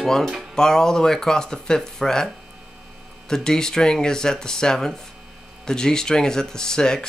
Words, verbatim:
one. Bar all the way across the fifth fret. The D string is at the seventh. The G string is at the sixth.